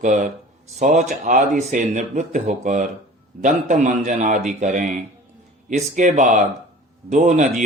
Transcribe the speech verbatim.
कर शौच आदि से निवृत्त होकर दंत मंजन आदि करें। इसके बाद दो नदियों